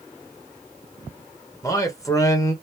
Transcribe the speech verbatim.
My friend